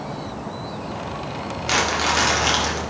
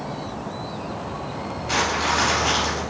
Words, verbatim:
(no speech)